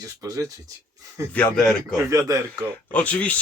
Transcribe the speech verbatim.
Chcesz pożyczyć? Wiaderko. Wiaderko. Oczywiście